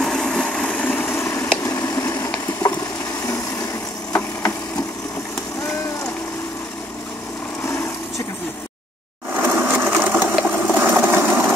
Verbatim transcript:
Chicken food.